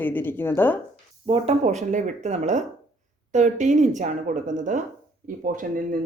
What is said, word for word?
ചെയ്തിരിക്കുന്നത്. Bottom പോർഷനിലെ width നമ്മൾ thirteen ഇഞ്ചാണ് കൊടുക്കുന്നത്. ഈ പോർഷനിൽ നിന്ന്